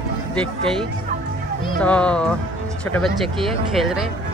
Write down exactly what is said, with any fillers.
दिख गई। तो छोटे बच्चे की खेल रहे